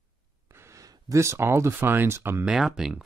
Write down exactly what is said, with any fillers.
This all defines a mapping